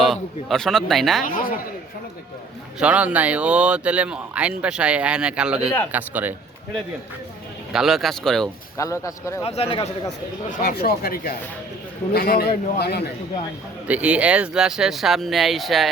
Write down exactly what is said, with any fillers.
ওর সনদ নাই না, সনদ নাই। ও তাহলে আইন পেশায় এখানে কার লগে কাজ করে, কালো কাজ করে, ও কালো কাজ করে। তো এই এজলাসের সামনে আইসা